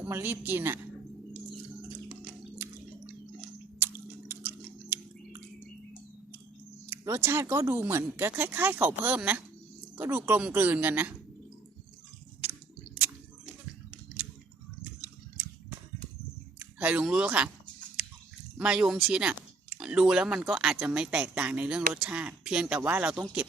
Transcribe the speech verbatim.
มันรีบกินอ่ะรสชาติก็ดูเหมือนคล้ายๆเขาเพิ่มนะก็ดูกลมกลืนกันนะใครลุงรู้ค่ะมายงชิดอ่ะดูแล้วมันก็อาจจะไม่แตกต่างในเรื่องรสชาติเพียงแต่ว่าเราต้องเก็บ